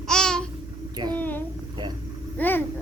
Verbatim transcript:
Ya. Ya.